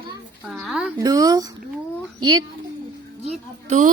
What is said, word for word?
Du. It. Tu.